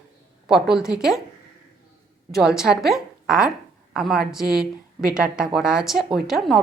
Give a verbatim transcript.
পটল থেকে জল ছাড়বে আর আমার যে বেটারটা করা আছে ওইটা নরম